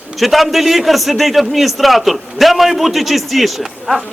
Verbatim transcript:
Чи там, де лікар сидить, адміністратор? Де має бути чистіше?